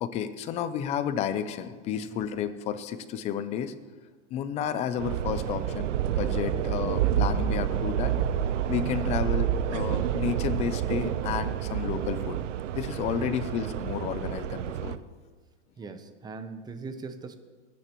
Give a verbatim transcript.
Okay, so now we have a direction, peaceful trip for six to seven days. Munnar as our first option, budget uh, planning we have to do that. Weekend travel, uh, nature-based stay, and some local food. This is already feels more organized than before. Yes, and this is just the